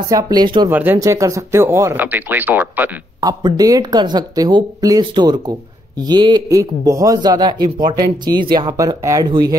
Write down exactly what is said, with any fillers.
से आप play store version check कर सकते हो और update play store button update कर सकते हो प्ले स्टोर को। ये एक बहुत ज्यादा इंपॉर्टेंट चीज यहाँ पर ऐड हुई है।